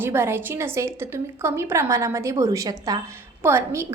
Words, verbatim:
भाजी भरायची नसेल तर तुम्ही कमी प्रमाणामध्ये भरू शकता. पण मी